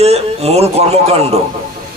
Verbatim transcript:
মূল কর্মকাণ্ড